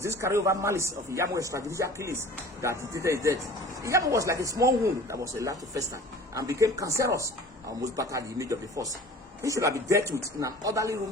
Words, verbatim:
This carryover malice of Iyamo extrajudicial killings that dictated his death. Iyamo was like a small wound that was allowed to fester and became cancerous and almost battered the image of the force. He should have been dealt with in an orderly room